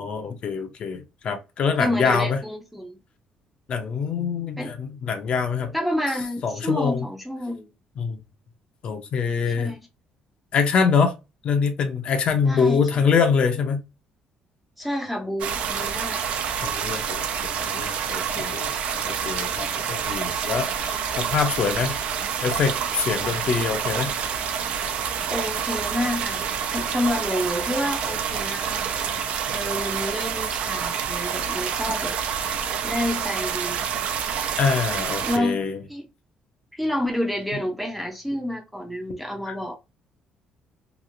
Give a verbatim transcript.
อ๋อโอเคโอเคครับก็แล้วหนังแต่เหมือนอยู่ในยาวไหมกรุงทุนหนังเป็นหนังยาวไหมครับก็ประมาณสองชั่วโมงชั่วโมงสองชั่วโมงอืมโอเคใช่แอคชั่นเนาะเรื่องนี้เป็นแอคชั่นใช่บู๊ใช่ทั้งเรื่องเลยใช่ไหมใช่ค่ะบูบูมากทั้งเรื่องทั้งเรื่องโอเคโอเคครับก็ดีแล้วภาพสวยไหมเอฟเฟกต์เสียงดนตรีโอเคไหมโอเคมากค่ะสำหรับหนูที่ว่าโอเคนะคะเออมันเล่นฉากมันแบบมันก็แบบได้ใจดีอ่าโอเคลองพี่พี่ลองไปดูเดี๋ยวเดี๋ยวหนูไปหาชื่อมาก่อนเดี๋ยวหนูจะเอามาบอก